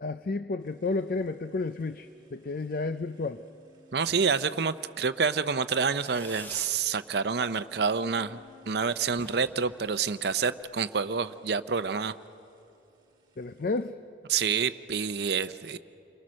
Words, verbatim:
Así porque todo lo quiere meter con el Switch, de que ya es virtual. No, sí, hace como, creo que hace como tres años eh, sacaron al mercado una, una versión retro, pero sin cassette, con juegos ya programados. ¿Del S N E S? Sí, y, y